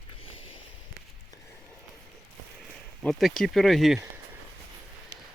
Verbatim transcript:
От такі пироги.